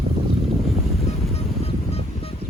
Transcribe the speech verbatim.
(no speech)